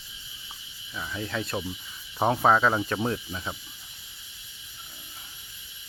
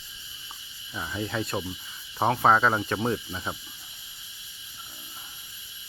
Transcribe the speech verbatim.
ให้ให้ชมท้องฟ้ากำลังจะมืดนะครับ